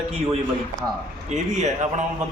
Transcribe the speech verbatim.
ਕੀ ਹੋ ਜੇ ਬਾਈ। ਹਾਂ ਇਹ ਵੀ ਹੈ ਆਪਣਾ